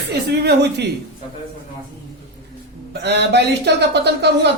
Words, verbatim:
ईस्वी में हुई थी। बैलिस्टर का पतन कब हुआ?